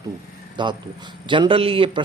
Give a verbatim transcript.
धातु जनरली ये